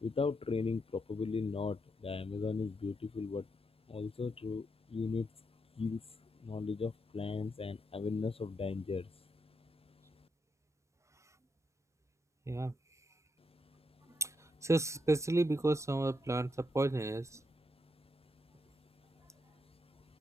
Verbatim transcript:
Without training, probably not. The Amazon is beautiful, but also true. You need skills, knowledge of plants, and awareness of dangers. Yeah. So especially because some of the plants are poisonous.